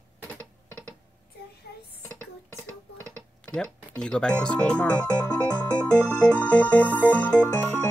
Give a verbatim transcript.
Yep, you go back to school tomorrow.